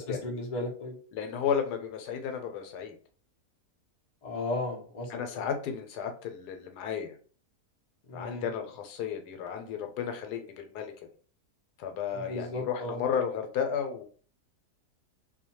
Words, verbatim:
أساس يعني بالنسبة لك طيب؟ لإن هو لمّا بيبقى سعيد أنا بابقى سعيد. آه، أنا وصلت آه. سعادتي من سعادة ال اللي معايا، عندي أنا إمم. الخاصية دي، ر عندي ربنا خالقني بالمَلِكة دي، فب يعني بالضبط رُحنا آه. مرّة الغردقة و